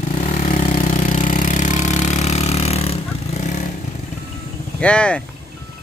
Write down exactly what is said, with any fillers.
Yeah.